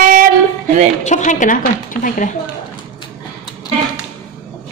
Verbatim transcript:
em chụp hai cái nào coi chụp hai cái này